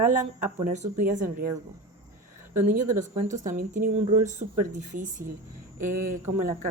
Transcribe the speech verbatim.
a poner sus vidas en riesgo. Los niños de los cuentos también tienen un rol súper difícil, eh, como en la casa